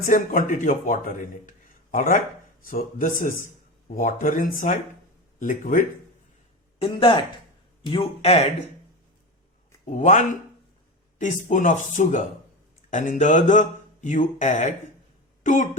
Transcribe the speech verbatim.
same quantity of water in it. All right. So this is water inside, liquid. In that you add one teaspoon of sugar, and in the other you add two